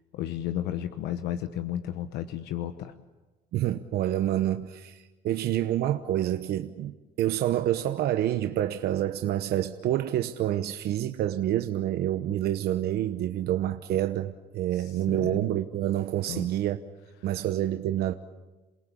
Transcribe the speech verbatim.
Hoje em dia não pratico mais, mas eu tenho muita vontade de voltar. Olha, mano, eu te digo uma coisa que eu só não- eu só parei de praticar as artes marciais por questões físicas mesmo, né? Eu me lesionei devido a uma queda, é, no meu ombro, Sério? então eu não Nossa. conseguia mais fazer determinadas